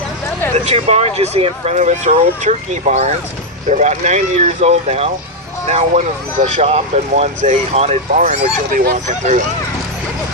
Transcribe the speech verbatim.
The two barns you see in front of us are old turkey barns. They're about ninety years old now. Now one of them's a shop and one's a haunted barn, which you'll be walking through.